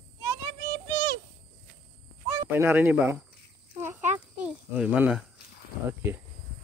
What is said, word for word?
Ada pipis. Apain hari ini, Bang? Nggak sakti. Oh, mana? Oke. Okay.